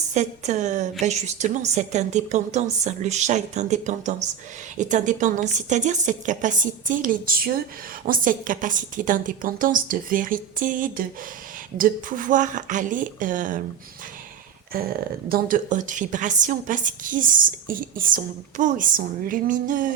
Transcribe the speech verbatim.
cette, euh, ben justement, cette indépendance, le chat est indépendance, est indépendance, c'est-à-dire cette capacité, les dieux ont cette capacité d'indépendance, de vérité, de, de pouvoir aller euh, euh, dans de hautes vibrations, parce qu'ils ils, ils sont beaux, ils sont lumineux,